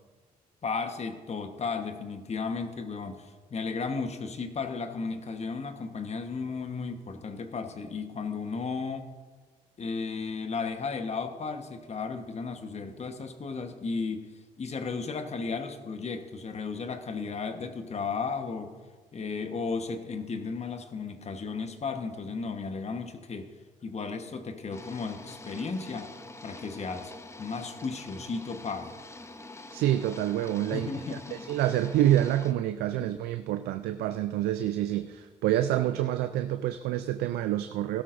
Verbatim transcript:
Parce, total, definitivamente, weón. Me alegra mucho, sí, parce, la comunicación en una compañía es muy, muy importante, parce. Y cuando uno eh, la deja de lado, parce, claro, empiezan a suceder todas estas cosas y, y se reduce la calidad de los proyectos, se reduce la calidad de tu trabajo, eh, o se entienden mal las comunicaciones, parce. Entonces, no, me alegra mucho que igual esto te quedó como experiencia para que seas más juiciosito, parce. Sí, total, huevón. La inmediatez y la asertividad en la comunicación es muy importante, parce. Entonces, sí, sí, sí. Voy a estar mucho más atento, pues, con este tema de los correos.